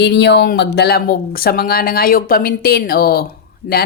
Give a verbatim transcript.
inyong magdalamog sa mga nangayog pamintin o na